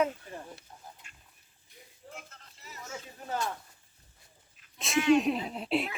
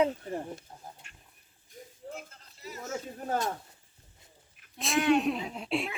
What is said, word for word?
কিছু না